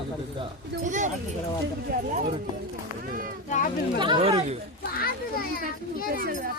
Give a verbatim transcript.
ஒரு